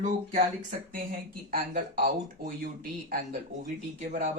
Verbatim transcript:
लोग क्या लिख सकते हैं कि एंगल आउट ओ U T angle O V T के बराबर